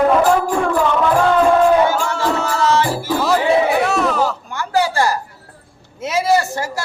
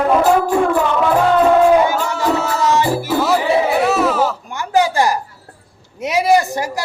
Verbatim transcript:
మాందాత నేనే శంకర